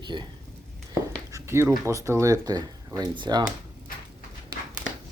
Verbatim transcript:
Шкіру постелити, ленця.